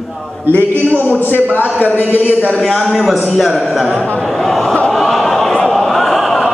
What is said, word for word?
लेकिन वो मुझसे बात करने के लिए दरमियान में वसीला रखता है।